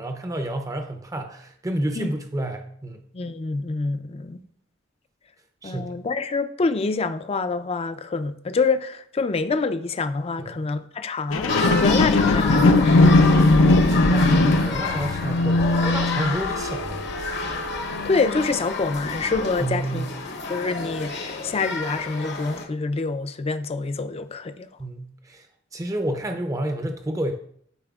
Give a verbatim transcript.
然后看到羊反而很怕，根本就训不出来。嗯，嗯嗯嗯是的。嗯，但是不理想化的话，可能呃就是就没那么理想的话，可能腊肠，我觉得腊肠还挺好的。腊肠会，哎，腊肠不是很小吗？对，就是小狗嘛，很适合家庭，就是你下雨啊什么就不用出去遛，随便走一走就可以了。嗯，其实我看这网上养的是土狗，